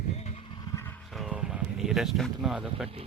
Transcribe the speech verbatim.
So మనం nearest ఉంటున్నాం అదొకటి.